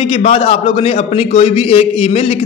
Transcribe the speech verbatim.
के बाद आप लोगों ने अपनी कोई भी एक ईमेल लिख